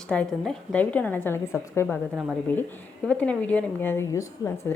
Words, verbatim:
ಇಷ್ಟ ಆಯಿತು ಅಂದರೆ ದಯವಿಟ್ಟು ನನ್ನ ಚಾನಲ್ಗೆ ಸಬ್ಸ್ಕ್ರೈಬ್ ಆಗೋದನ್ನು ಮರಿಬೇಡಿ. ಇವತ್ತಿನ ವಿಡಿಯೋ ನಿಮಗೆ ಯೂಸ್ಫುಲ್ ಅನಿಸಿದ್ರೆ